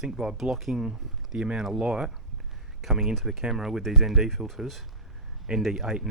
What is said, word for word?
think by blocking the amount of light coming into the camera with these N D filters, N D eight